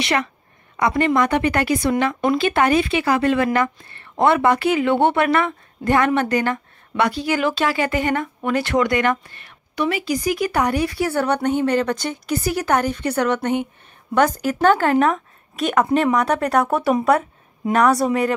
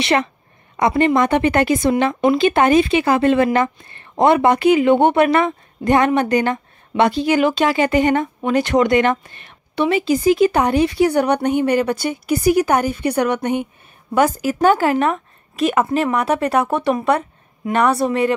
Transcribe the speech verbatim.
हमेशा अपने माता पिता की सुनना, उनकी तारीफ़ के काबिल बनना और बाकी लोगों पर ना ध्यान मत देना। बाकी के लोग क्या कहते हैं ना, उन्हें छोड़ देना। तुम्हें किसी की तारीफ़ की ज़रूरत नहीं मेरे बच्चे, किसी की तारीफ़ की ज़रूरत नहीं। बस इतना करना कि अपने माता पिता को तुम पर नाज हो मेरे